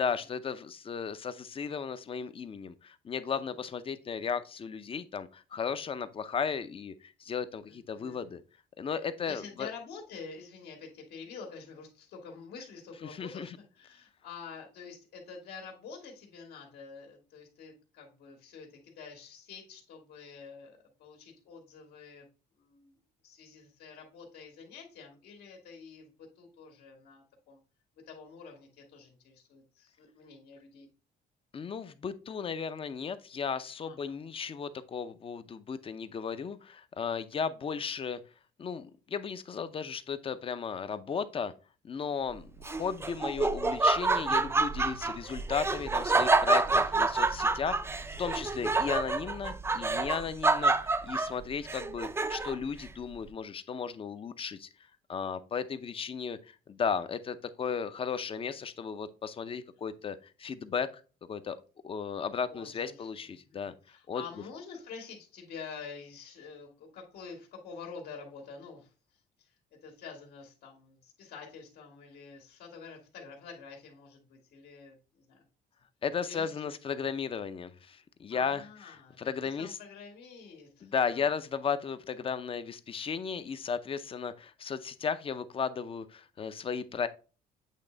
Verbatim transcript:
Да, что это в с сассоциировано с моим именем. Мне главное посмотреть на реакцию людей, там, хорошая она, плохая, и сделать там какие-то выводы. Но это Если для в работы, извини, опять тя перебила, конечно, у меня просто столько мыслей, столько вопросов. А, то есть это для работы тебе надо? То есть ты как бы всё это кидаешь в сеть, чтобы получить отзывы, м, в связи со своей работой и занятием? Или это и в быту тоже на таком бытовом уровне тя тоже интересует мнение людей? Ну, в быту, наверно, нет. Я особо Ага. ничего такого по поводу быта не говорю. А, я больше, ну, я бы не сказал даже, что это прямо работа, но хобби, моё увлечение. Я люблю делиться результатами там своих проектов в соцсетях, в том числе и анонимно, и не анонимно, и смотреть, как бы, что люди думают, может, что можно улучшить. А, по этой причине, да, это такое хорошее место, чтобы вот посмотреть какой-то фидбэк, какой-то, о обратную связь Отзыв. получить, Мгм. да, А отзыв. можно спросить у тебя, из э, какой в какого рода работа? Ну, это связано с, там, с писательством или с фотогра фотогра фотографией, может быть, или, не знаю, Это связано с живописью? программированием. Я А, ты сам программист. программист. Да, я разрабатываю программное обеспечение и, соответственно, в соцсетях я выкладываю, э, свои про